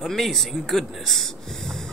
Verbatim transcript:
Amazing goodness.